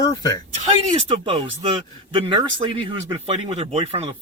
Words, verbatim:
Perfect. Tiniest of bows. The the nurse lady who's been fighting with her boyfriend on the